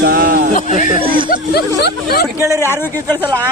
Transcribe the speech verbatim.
ಕೇಳಿದ್ರೆ ಯಾರಿಗೂ ಕಳ್ಸಲ್ಲ.